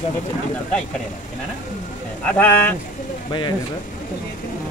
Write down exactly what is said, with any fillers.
ఇక్కడే అధా